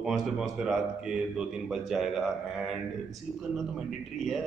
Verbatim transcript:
पहुंचते पहुंचते रात के दो तीन बज जाएगा एंड स्लीप करना तो मैंडेटरी है।